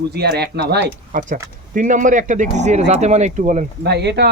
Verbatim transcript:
বুঝি আর এক না ভাই। আচ্ছা তিন নম্বরে একটা দেখতেছি, এর জাতে মানে একটু বলেন ভাই। এটা